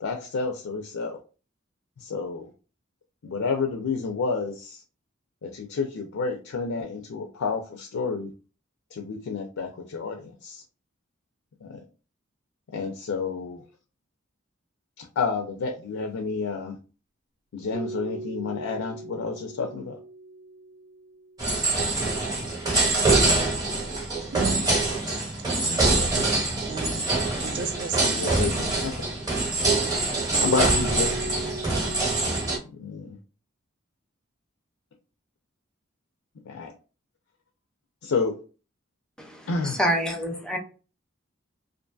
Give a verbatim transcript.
Facts tell, stories sell. So whatever the reason was that you took your break, turn that into a powerful story to reconnect back with your audience. Right? And so, uh, Vivette, do you have any um, gems or anything you want to add on to what I was just talking about? Right. So, sorry, I was. I